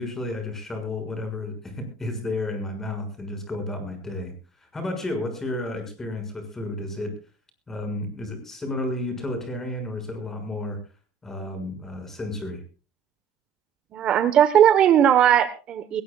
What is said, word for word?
Usually I just shovel whatever is there in my mouth and just go about my day. How about you? What's your uh, experience with food? Is it um, is it similarly utilitarian or is it a lot more um, uh, sensory? Yeah, I'm definitely not an